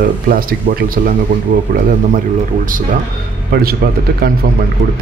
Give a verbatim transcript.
Plastic bottles எல்லாமே கொண்டு போகக்கூடாது. அந்த மாதிரி உள்ள ரூல்ஸ் தான் படித்து பார்த்துட்டு கன்ஃபார்ம் பண்ணி கொடுத்து